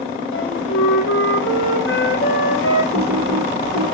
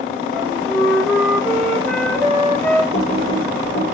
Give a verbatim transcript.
(no speech)